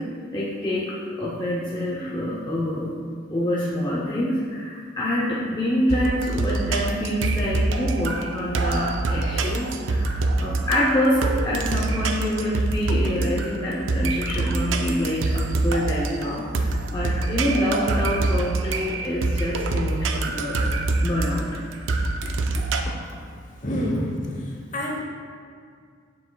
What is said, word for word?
like take offensive uh, uh, over small things, and many times when that feels like you know walking on the eggshells. Uh, at first, at some point, you will be realizing that friendship should not be like a full-time job. But you know, love without boundary is just emotional bur- burnout. Hmm. And